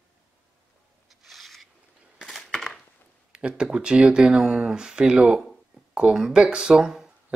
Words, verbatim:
Este cuchillo tiene un filo convexo.